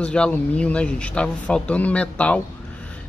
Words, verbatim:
de alumínio, né, gente? Tava faltando metal